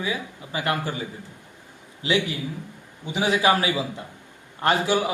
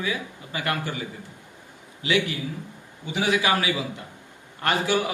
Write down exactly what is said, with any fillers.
अपना काम कर लेते थे, लेकिन उतने से काम नहीं बनता आजकल।